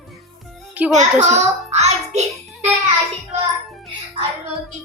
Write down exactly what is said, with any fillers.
কি করতেছো? আজকে আসিবা আর কি